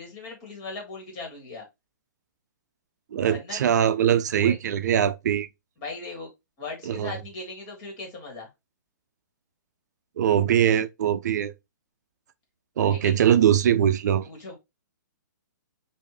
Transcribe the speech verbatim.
इसलिए मैंने पुलिस वाला बोल के चालू किया। वरना अच्छा, मतलब सही वही खेल गए आप भी। भाई देखो, वर्ड्स के साथ नहीं खेलेंगे तो फिर कैसे मजा। वो भी है, वो भी है। तो ओके, एक चलो दूसरी पूछ लो। पूछो।